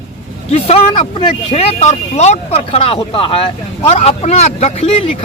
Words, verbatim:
किसान अपने खेत और प्लॉट पर खड़ा होता है और अपना दखली लिखा